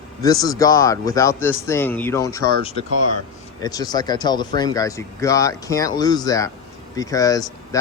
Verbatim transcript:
This is God. Without this thing, you don't charge the car. It's just like I tell the frame guys, you got can't lose that, because that